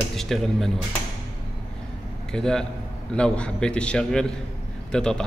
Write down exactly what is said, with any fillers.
تشتغل مانوال كده. لو حبيت تشغل تضغط